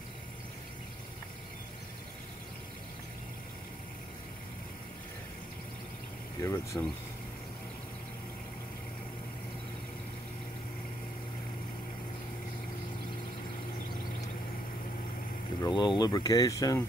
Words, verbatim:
Give it some give it a little lubrication.